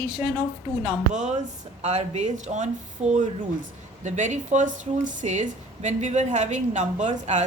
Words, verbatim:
Addition of two numbers are based on four rules. The very first rule says when we were having numbers as